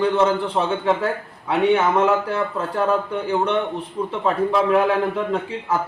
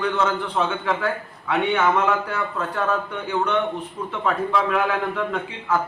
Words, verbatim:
उमेदवारांचं स्वागत करतायत आणि आम्हाला त्या प्रचारात एवढं उत्स्फूर्त पाठिंबा मिळाल्यानंतर नक्कीच